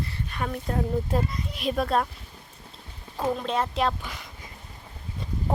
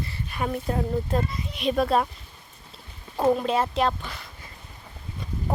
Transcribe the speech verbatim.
हा मित्रांनो, तर हे बघा कोंबड्या त्या